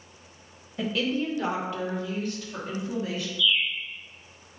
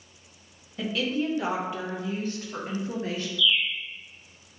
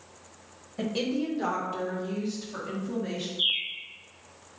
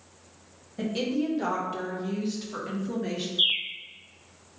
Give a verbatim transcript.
An Indian doctor used for inflammation